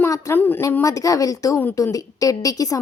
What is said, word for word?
మాత్రం నెమ్మదిగా వెళ్తూ ఉంటుంది. టెడ్డీకి